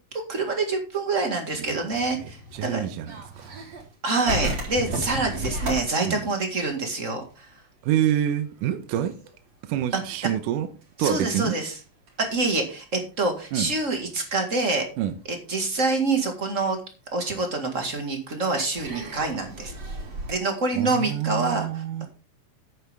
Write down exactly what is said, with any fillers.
と車でじゅっぷんぐらいなんですけどね。じゃあいいじゃないですか。はい。で、さらにですね、在宅もできるんですよ。へえ、ん在その仕事とは別に？そうです、そうです。あ、いえいえ、えっと、うん、週いつかで、うん、え、実際にそこのお仕事の場所に行くのは週にかいなんです。で、残りのみっかは、